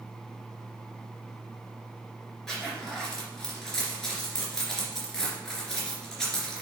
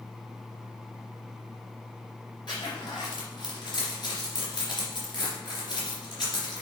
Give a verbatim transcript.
(no speech)